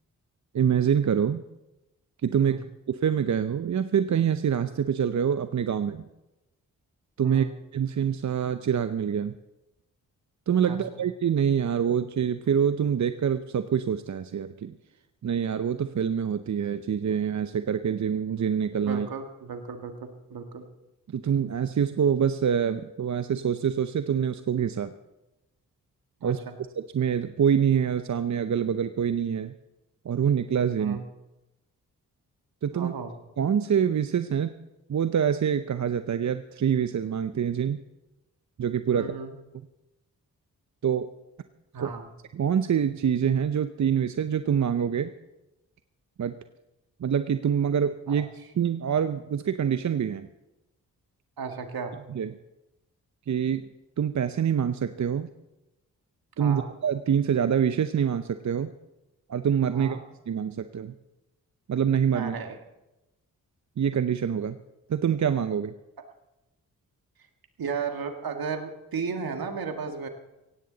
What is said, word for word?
Imagine करो कि तुम एक गुफे में गए हो या फिर कहीं ऐसे रास्ते पे चल रहे हो अपने गांव में। तुम्हें एक एंशियंट सा चिराग मिल गया। तुम्हें लगता है कि नहीं यार वो चीज, फिर वो तुम देखकर सब कुछ सोचता है ऐसे यार कि नहीं यार वो तो फिल्म में होती है चीजें, ऐसे करके जिन जिन निकलना। बिल्कुल बिल्कुल बिल्कुल बिल्कुल। तो तुम ऐसे ही उसको बस अ, वो ऐसे सोचते सोचते तुमने उसको घिसा। और अच्छा। उसमें सच में कोई नहीं है, और सामने अगल बगल कोई नहीं है, और वो निकला जिन। हम्म। तो तुम ओहो। कौन से विशेष हैं? वो तो ऐसे कहा जाता है कि यार थ्री विशेष मांगते हैं जिन, जो कि पूरा कर। हम्म। तो को- हाँ। कौन सी चीजें हैं जो तीन विशेष जो तुम मांगोगे, बट मतलब कि तुम मगर एक अच्छा। तीन और उसके कंडीशन भी हैं। ऐसा क्या? ये कि तुम पैसे नहीं मांग सकते हो, तुम हाँ। ज्यादा तीन से ज्यादा विशेष नहीं मांग सकते हो, और तुम मरने का हाँ। विश नहीं मांग सकते हो, मतलब नहीं मरना। अरे, ये कंडीशन होगा तो तुम क्या मांगोगे? यार अगर तीन है ना मेरे पास